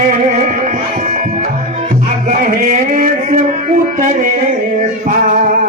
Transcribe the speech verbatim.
अगहे उतरे पा